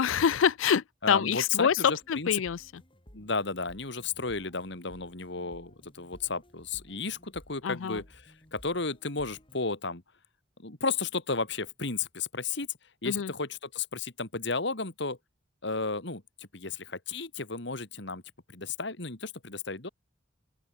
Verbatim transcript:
Там их свой WhatsApp уже, в собственный принципе появился? Да-да-да, они уже встроили давным-давно в него вот эту WhatsApp с ИИшку такую, как Ага. бы, которую ты можешь по там ну, просто что-то вообще в принципе спросить. Если ты Мгм. хочешь что-то спросить там по диалогам, то, э, ну, типа, если хотите, вы можете нам, типа, предоставить, ну, не то что предоставить до